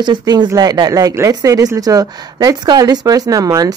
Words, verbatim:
to things like that. Like, let's say this little, let's call this person a man.